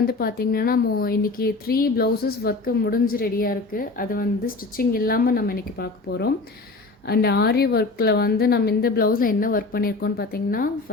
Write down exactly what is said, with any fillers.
வந்து பார்த்திங்கன்னா நம்ம இன்றைக்கி த்ரீ ப்ளவுசஸ் ஒர்க்கு முடிஞ்சு ரெடியாக இருக்குது. அது வந்து ஸ்டிச்சிங் இல்லாமல் நம்ம இன்றைக்கி பார்க்க போகிறோம். அண்ட் ஆரி ஒர்க்கில் வந்து நம்ம இந்த ப்ளவுஸில் என்ன ஒர்க் பண்ணியிருக்கோன்னு பார்த்திங்கன்னா